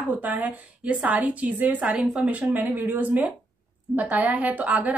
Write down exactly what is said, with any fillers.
होता है, ये सारी चीजें, सारी इंफॉर्मेशन मैंने वीडियोज में बताया है। तो अगर